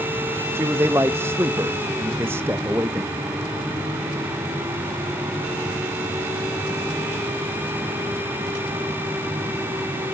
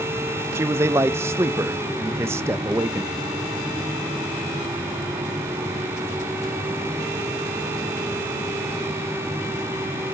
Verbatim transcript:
She was a light sleeper, and his step awakened.